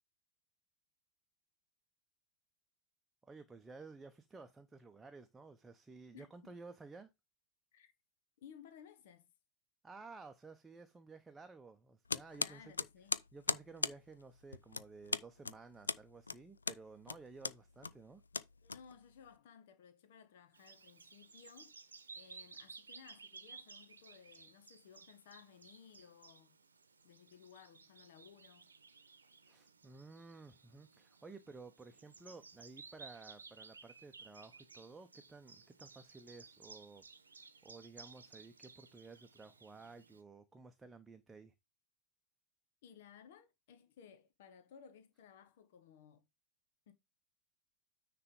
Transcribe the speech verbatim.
Oye, pues ya, ya fuiste a bastantes lugares, ¿no? O sea, sí, ¿ya cuánto llevas allá? Y un par de meses. Ah, o sea, sí, es un viaje largo. O sea, ah, yo pensé Claro, que, sí. yo pensé que era un viaje, no sé, como de dos semanas, algo así, pero no, ya llevas bastante, ¿no? No, yo llevo bastante, aproveché para trabajar al principio. Eh, así que nada, si querías algún tipo de, no sé si vos pensabas venir o desde qué lugar, buscando laburo. Mm, ujú. Oye, pero por ejemplo, ahí para, para la parte de trabajo y todo, ¿qué tan, qué tan fácil es? O, o digamos ahí, ¿qué oportunidades de trabajo hay? O cómo está el ambiente ahí. Y la verdad es que para todo lo que es trabajo como